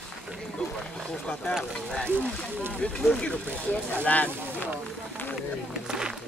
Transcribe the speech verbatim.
Kuka täällä on lääni. Nyt munkin rupeaa lääni.